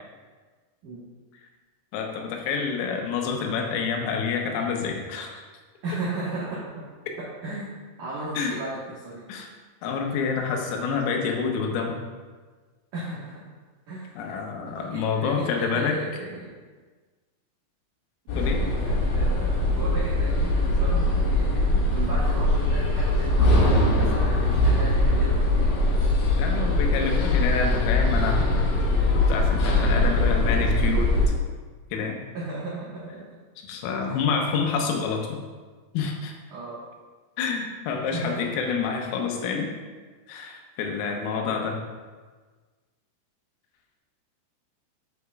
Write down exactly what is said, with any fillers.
فانت متخيل نظرة البنات ايامها اللي هي كانت عاملة ازاي؟ عملت ايه بقى القصة دي؟ عمرو في هنا حاسس ان انا بقيت يهودي قدامهم. آه، دي الموضوع خلي دليل بالك. آه، تقول ايه؟ آه، بقول لك الدليل بصراحة إن من بعد ما الراجل ده بيحاول يخدم على الراجل مثلا بيشتغل زي كده. كانوا بيكلموني هنا، انت فاهم، انا كنت عارف انت الادب الالماني الكيوت كده يعني. فهم هم حسوا بغلطهم. اه. ما بقاش حد يتكلم معايا خالص تاني في الموضوع ده.